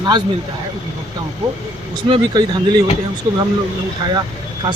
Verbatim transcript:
अनाज मिलता है उपभोक्ताओं को, उसमें भी कई धांधली होते हैं, उसको भी हम लोग ने उठाया।